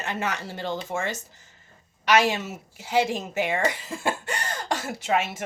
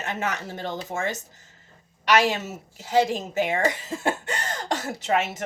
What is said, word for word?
I'm not in the middle of the forest. I am heading there, trying to